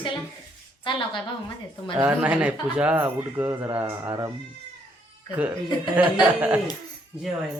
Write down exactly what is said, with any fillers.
चला चालला काय बाबा मध्ये तुम्हाला नाही नाही पूजा उठ ग जरा आराम जेवायला